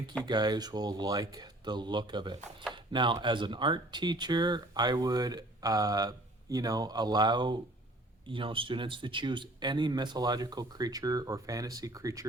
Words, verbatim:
I think you guys will like the look of it. Now, as an art teacher, I would, uh, you know, allow, you know, students to choose any mythological creature or fantasy creature